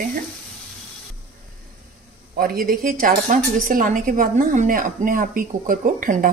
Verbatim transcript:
हैं। और ये देखिए चार पांच विसल आने के बाद ना हमने अपने आप ही कुकर को ठंडा